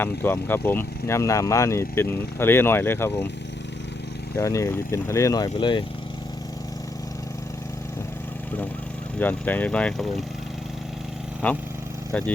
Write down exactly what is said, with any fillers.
น้ำท่วมครับผมย่ำน้ำมานี่เป็นทะเลหน่อยเลยครับผมเดี๋ยวนี้จะเป็นทะเลหน่อยไปเลยพี่น้องย้อนแสงอีกหน่อยครับผมเอา